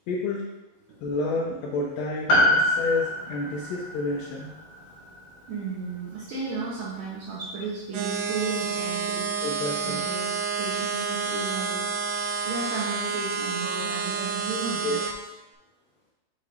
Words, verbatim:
People learn about diet, exercise, and disease prevention. Mm, still, now sometimes hospitals feel too mechanical. Exactly. Patients may feel like less analysis and more rather than human care.